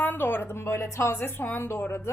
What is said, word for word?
Soğan doğradım, böyle taze soğan doğradım.